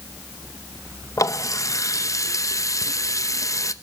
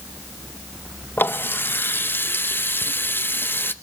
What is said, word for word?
(no speech)